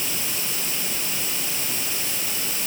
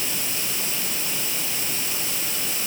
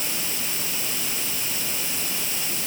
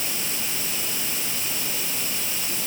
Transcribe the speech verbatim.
(no speech)